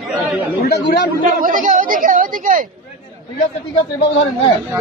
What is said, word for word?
উল্টা ঘুরে উল্টা ওইদিকে ওইদিকে ওইদিকে ঠিক আছে ঠিক আছে এভাবে ধরেন হ্যাঁ